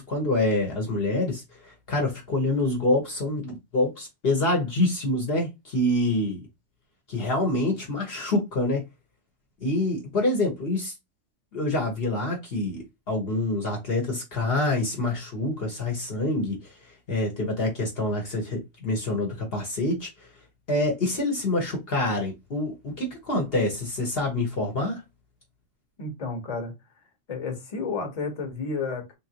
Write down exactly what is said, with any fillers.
Quando é as mulheres, cara, eu fico olhando os golpes, são golpes pesadíssimos, né? Que, que realmente machucam, né? E, por exemplo, isso, eu já vi lá que alguns atletas caem, se machucam, sai sangue. É, teve até a questão lá que você mencionou do capacete. É, e se eles se machucarem, o, o que que acontece? Você sabe me informar? Então, cara, é, é, se o atleta via